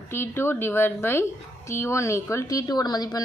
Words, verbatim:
T two divided by T one equal T two ஓட மதிப்பு